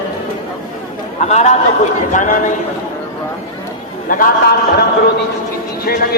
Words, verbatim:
हमारा तो कोई ठिकाना नहीं, लगातार धर्म विरोधी स्थिति से लगे